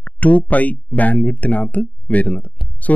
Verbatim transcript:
To pi band വിഡ്ത്തിനകത്ത് വരുന്നത്. So